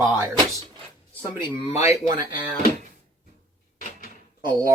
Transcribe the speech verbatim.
buyers. Somebody might want to add a large